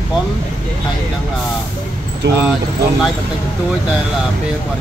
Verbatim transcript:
con hay đang là chung online bật tay tôi là về